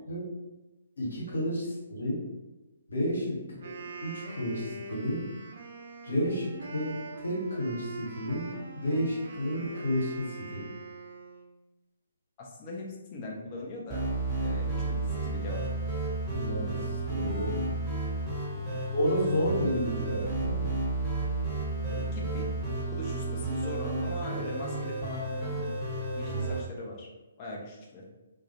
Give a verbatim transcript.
iki kılıç stili, B şıkkı üç kılıç stili, C şıkkı tek kılıç stili, D şıkkı kılıçlı stil. Aslında hepsinden kullanıyor da e, üç kılıç stili cevap. Ona zor mu değil? Rakip bir kılıç ustası zor ama öyle maskeli falan yeşil saçları var. Bayağı güçlü.